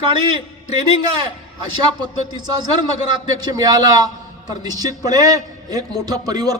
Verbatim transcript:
ठिकाणी ट्रेनिंग आहे, अशा पद्धतीचा जर नगराध्यक्ष मिळाला तर निश्चितपणे एक मोठं परिवर्तन